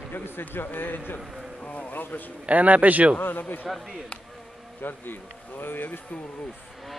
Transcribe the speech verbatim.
Questo è già, è già. No, una pesce. È una pesce. Ah, una pesce. Giardino. Giardino. No, avevo visto un rosso.